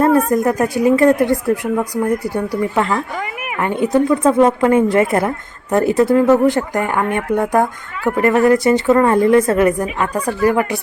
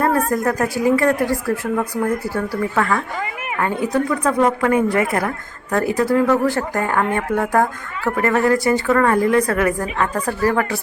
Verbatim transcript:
नसेल तर त्याची लिंक देते डिस्क्रिप्शन बॉक्समध्ये, तिथून तुम्ही पहा आणि इथून पुढचा व्लॉग पण एन्जॉय करा। तर इथे तुम्ही बघू शकताय आम्ही आपलं आता कपडे वगैरे चेंज करून आलेलो आहे सगळेजण। आता सगळे वॉटर